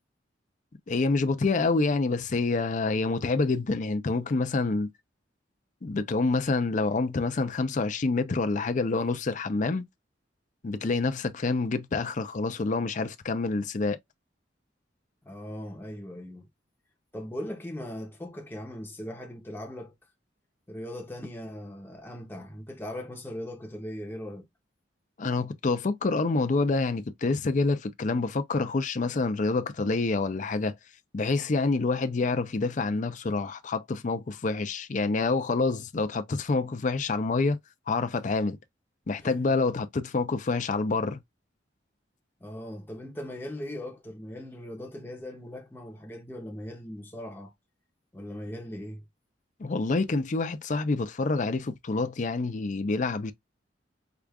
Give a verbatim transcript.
هي مش بطيئة قوي يعني، بس هي هي متعبة جدا يعني. انت ممكن مثلا بتعوم مثلا، لو عمت مثلا خمسة وعشرين متر ولا حاجة، اللي هو نص الحمام، بتلاقي نفسك فاهم جبت اخرك خلاص، واللي هو مش عارف تكمل السباق. اه، ايوه ايوه. طب بقول لك ايه، ما تفكك يا عم من السباحة دي وتلعب لك رياضة تانية امتع. ممكن تلعب لك مثلا رياضة قتالية، ايه رأيك؟ انا كنت بفكر اه الموضوع ده يعني، كنت لسه جايلك في الكلام، بفكر اخش مثلا رياضة قتالية ولا حاجة، بحيث يعني الواحد يعرف يدافع عن نفسه لو اتحط في موقف وحش يعني. او خلاص لو اتحطيت في موقف وحش على المية هعرف اتعامل، محتاج بقى لو اتحطيت في موقف وحش على البر. اه، طب انت ميال لايه اكتر؟ ميال للرياضات اللي هي زي الملاكمة والحاجات دي، ولا ميال للمصارعة، ولا ميال لايه؟ والله كان في واحد صاحبي بتفرج عليه في بطولات يعني، بيلعب